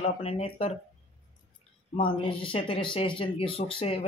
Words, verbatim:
अपने नेत्र मांग ले, जिससे तेरे शेष जिंदगी सुख से